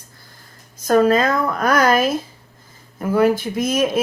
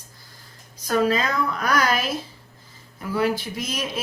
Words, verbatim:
So now I am going to be